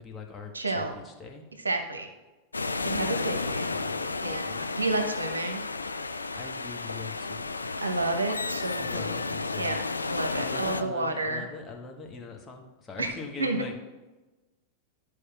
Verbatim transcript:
Be like our chill chill. beach day. Exactly. Exactly. Yeah. Do you like swimming? I really like swimming. I love it. I love it me too. Yeah, love I it. love it, I Love the love it, I love water. it, I love it. You know that song? Sorry, I'm getting like